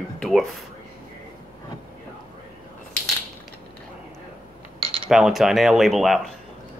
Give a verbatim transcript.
Dwarf. Valentine, ale label out.